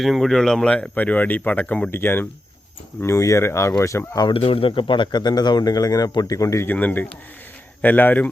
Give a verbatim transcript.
ഇതിനും കൂടിയുള്ള നമ്മളെ പരിപാടി പടക്കം പൊട്ടിക്കാനും ന്യൂ ഇയർ ആഘോഷം. അവിടുന്ന് ഇവിടുന്നൊക്കെ പടക്കത്തിൻ്റെ സൗണ്ടുകൾ ഇങ്ങനെ പൊട്ടിക്കൊണ്ടിരിക്കുന്നുണ്ട്. എല്ലാവരും